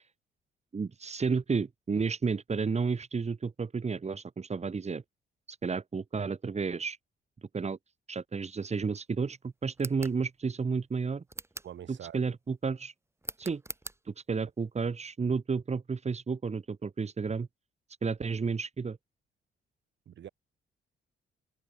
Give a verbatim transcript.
Sendo que, neste momento, para não investir o teu próprio dinheiro, lá está, como estava a dizer, se calhar colocar através do canal que já tens dezasseis mil seguidores, porque vais ter uma, uma exposição muito maior Uma do que se mensagem. calhar colocares, sim, do que se calhar colocares no teu próprio Facebook ou no teu próprio Instagram, se calhar tens menos seguidores. Obrigado.